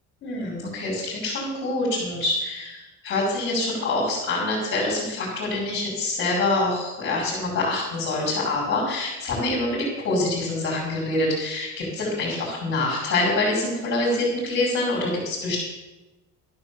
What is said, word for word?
Hm, okay, das klingt schon gut und hört sich jetzt schon auch s an, als wäre das 'n Faktor, den ich jetzt selber auch, ja, ich sage mal, beachten sollte. Aber jetzt haben wir eben über die positiven Sachen geredet. Gibt's denn eigentlich auch Nachteile bei diesen polarisierten Gläsern oder gibt es best